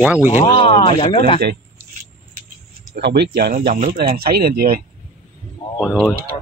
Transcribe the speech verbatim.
Quá nguy hiểm. Oh, dẫn nước nè chị. Không biết giờ nó dòng nước nó đang sấy lên chị ơi. Ôi ôi.